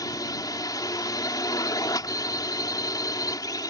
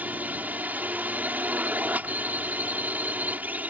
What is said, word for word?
(no speech)